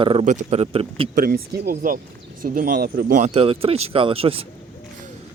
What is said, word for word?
робити під приміський вокзал. Сюди мала прибувати електричка, але щось